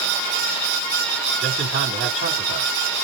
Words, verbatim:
Just in time to have chocolate pie.